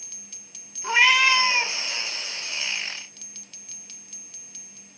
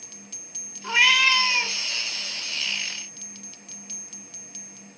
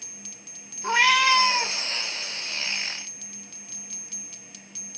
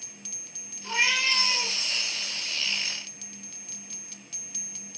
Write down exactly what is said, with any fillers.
(no speech)